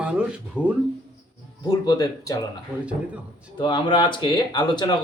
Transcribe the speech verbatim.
মানুষ ভুল ভুল পথে চালনা পরিচালিত হচ্ছে। তো আমরা আজকে আলোচনা